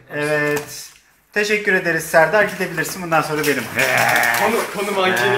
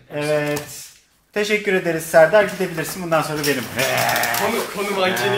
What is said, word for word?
Evet. Teşekkür ederiz Serdar. Gidebilirsin. Bundan sonra benim. Konu, konu mankeni.